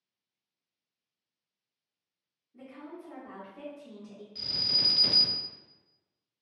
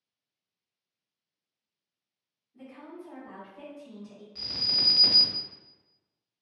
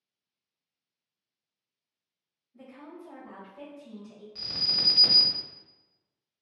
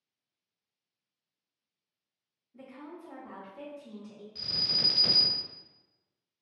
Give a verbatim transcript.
The cones are about fifteen to eighteen.